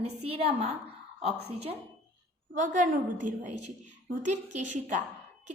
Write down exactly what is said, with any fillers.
અને શીરામાં ઓક્સિજન વગરનું રુધિર વહે છે. રુધિર કેશિકા કે